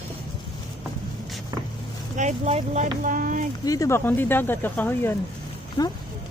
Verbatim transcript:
Live, live, live, live. Dito ba? Kung di dagat, kakahoy yan. No?